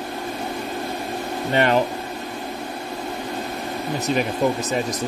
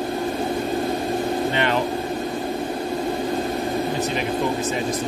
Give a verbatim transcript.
Now, let me see if I can focus that just a